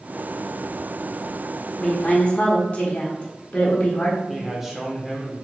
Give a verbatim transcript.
Maybe find his father, take it out. But it would be hard. He had shown him